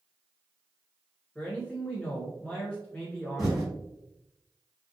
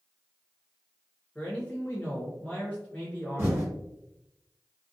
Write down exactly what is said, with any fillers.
For anything we know, Myers may be armed.